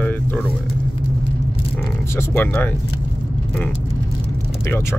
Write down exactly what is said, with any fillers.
I throw it away. Mm, it's just one night. Mm. I think I'll try.